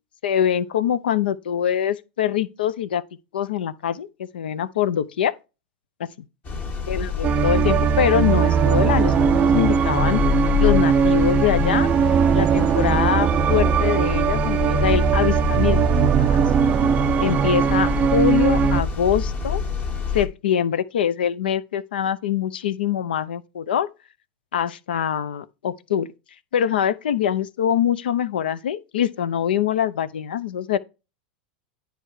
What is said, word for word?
Se ven como cuando tú ves perritos y gaticos en la calle, que se ven a por doquier, así, el todo el tiempo, pero no es todo el año, según nos indicaban los nativos de allá, la temporada fuerte de ellas empieza el avistamiento, como se dice. Empieza julio, agosto, septiembre, que es el mes que están así muchísimo más en furor, hasta octubre. Pero sabes que el viaje estuvo mucho mejor así. Listo, no vimos las ballenas, eso se